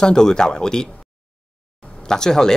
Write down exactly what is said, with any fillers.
相對會較為好啲。嗱，最後嚟